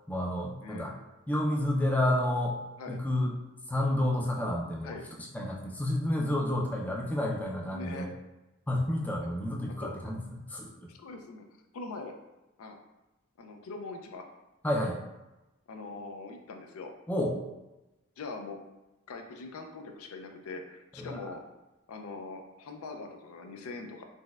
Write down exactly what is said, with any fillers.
もうあの、なんだ、清水寺の奥参道の坂なんてもう人しかいなくて、すし詰め状態で歩けないみたいな感じで、あれ見たら二度と行くかって感じです。そうですね。この前、あの、黒門市場。はいはい。あの、行ったんですよ。おじゃあもう、外国人観光客しかいなくて、しかも、あの、ハンバーガーとかがにせんえんとか。